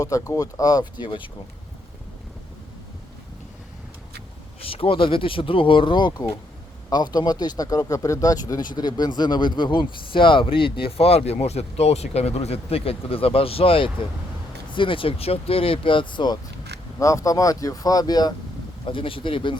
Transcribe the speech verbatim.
таку от автівочку. Шкода дві тисячі другого року, автоматична коробка передач, один і чотири бензиновий двигун, вся в рідній фарбі, можете товщиками, друзі, тикати куди забажаєте. Ціничок чотири тисячі п'ятсот. На автоматі Фабія, один і чотири бензин.